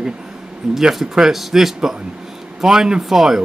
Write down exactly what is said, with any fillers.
You have to press this button, find and file.